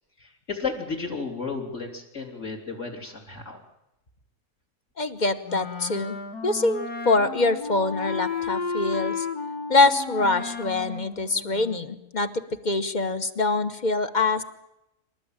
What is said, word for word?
It's like the digital world blends in with the weather somehow. I get that too. Using for your phone or laptop feels less rush when it is raining. Notifications don't feel as